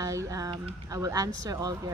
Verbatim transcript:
I um I will answer all your